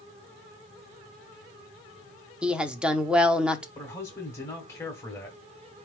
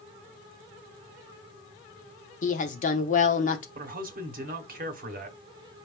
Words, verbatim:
He has done well not... But her husband did not care for that.